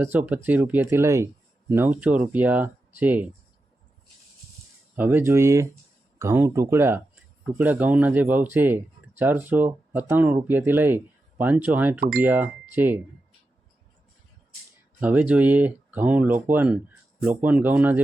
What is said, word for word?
છસો પચીસ રૂપિયાથી લઈ નવસો રૂપિયા છે। હવે જોઈએ ઘઉં ટુકડા। ટુકડા ઘઉંના જે ભાવ છે ચારસો સત્તાણું રૂપિયાથી લઈ પાંચસો સાઠ રૂપિયા છે। હવે જોઈએ ઘઉં લોકવન। લોકવન ઘઉંના જે